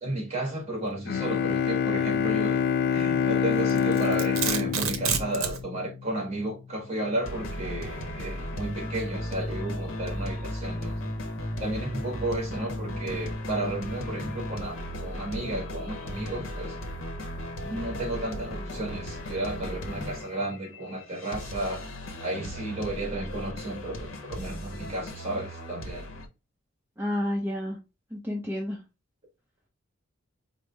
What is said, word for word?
En mi casa, pero cuando estoy solo, pero es que, por ejemplo, yo no tengo sitio para venir, por ejemplo, a mi casa a tomar con amigos un café y hablar porque es muy pequeño, o sea, yo vivo como tal en una habitación, entonces también es un poco eso, ¿no? Porque para reunirme, por ejemplo, con, a- con una amiga, con unos amigos, pues no tengo tantas opciones. Tuviera tal vez una casa grande con una terraza, ahí sí lo vería también con opción, pero pues, por lo menos no es mi caso, ¿sabes? También. Ah, ya, te entiendo.